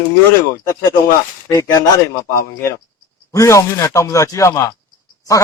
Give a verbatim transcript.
လူမျိုးတွေကိုတစ်ဖြတ်တုံးကဘယ်ကဏ္ဍတွေမှာပါဝင်ခဲ့တော့ ဘွေအောင်မျိုးနဲ့တောင်ပစာကြီးရမှာ